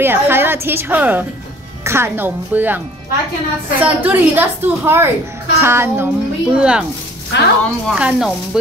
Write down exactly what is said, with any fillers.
Yeah, Kyla teach her ขนมเบื้อง Santuri, that's too hard. ขนมเบื้องขนมเบื้อง